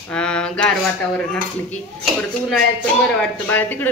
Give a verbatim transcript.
गार वातावरण असलं की. परत उन्हाळ्यात पण बरं वाटतं. बाळा तिकडं